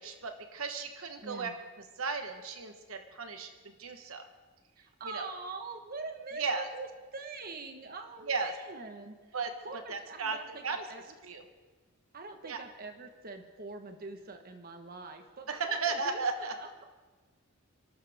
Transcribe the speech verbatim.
but because she couldn't go yeah. after Poseidon, she instead punished Medusa. You know, oh, what a miserable yeah. thing! Oh yes. man! But poor but that's God, the goddess's view. I don't think yeah. I've ever said "poor Medusa" in my life, but poor Medusa.